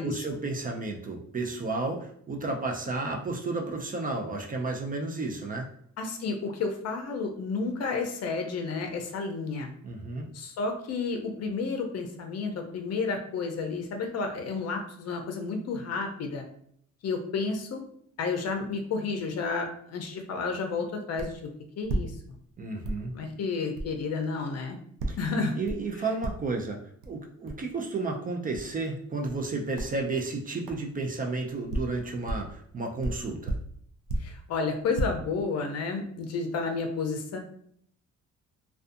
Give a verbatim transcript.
o seu pensamento pessoal ultrapassar a postura profissional. Acho que é mais ou menos isso, né? Assim, o que eu falo nunca excede, né, essa linha. Uhum. Só que o primeiro pensamento, a primeira coisa ali, sabe aquela é um lapsus, uma coisa muito rápida, que eu penso, aí eu já me corrijo, já antes de falar eu já volto atrás e digo: "O que que é isso? Uhum. Mas que querida, não, né?" E, e fala uma coisa, o, o que costuma acontecer quando você percebe esse tipo de pensamento durante uma, uma consulta? Olha, coisa boa, né, de estar na minha posição